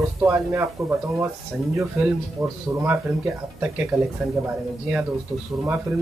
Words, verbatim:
दोस्तों आज मैं आपको बताऊंगा संजू फिल्म और सुरमा फिल्म के अब तक के कलेक्शन के बारे में। जी हाँ दोस्तों, सुरमा फिल्म